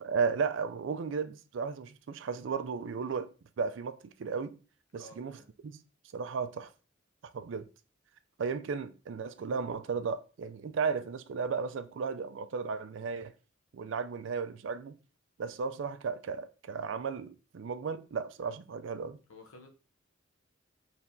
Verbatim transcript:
آه لا، ووكينج ديد بصراحه لسه ما شفتوش، حسيته برضه بيقول له بقى في مط كتير قوي. بس اه. جيم اوف ثرونز بصراحه تحفه، تحفه بجد. فيمكن الناس كلها معترضه، يعني انت عارف الناس كلها بقى مثلا كل واحد بيبقى معترض على النهايه، واللي عاجبه النهايه واللي مش عاجبه. بس هو بصراحه ك ك كعمل في المجمل، لا بصراحه شايفه حاجه حلوه قوي. هو خلص